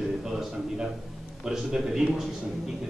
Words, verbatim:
de toda santidad. Por eso te pedimos que santifiques